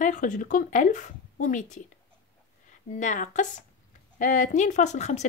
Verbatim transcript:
غيخرج لكم ألف وميتين ناقص اثنين فاصل خمسة